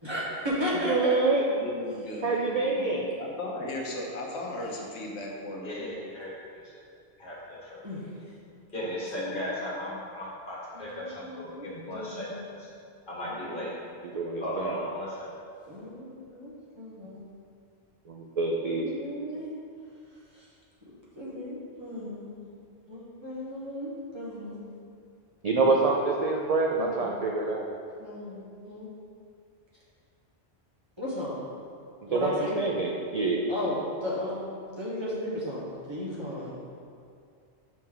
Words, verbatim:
Good. How you been? I thought I hear some. I thought I heard some feedback for Yeah, me. yeah, you heard it. It's, it happened at church. Give me a second, guys. I, I'm I'm about to pick up something. Give me one second. I might be late. You doing this? Hold on, one second. Good, please. You know what song this is, Brad? I'm trying to figure it out. What song? The one you singing. Yeah. Oh, the um, the New Justin Bieber song. The Yukon.